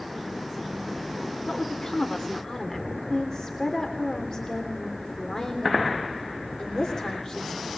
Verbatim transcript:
What would become of us in the autumn? Queen spread out her arms again and went flying away. And this time she